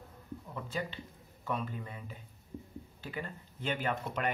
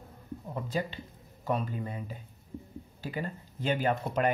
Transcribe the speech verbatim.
Object complement है, ठीक है ना। यह भी आपको पढ़ा